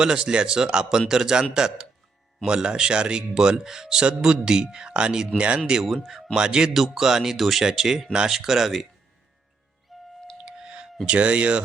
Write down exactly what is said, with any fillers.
बल असल्याचं आपण तर जाणतात. मला शारीरिक बल, सद्बुद्धी आणि ज्ञान देऊन माझे दुःख आणि दोषाचे नाश करावे. जय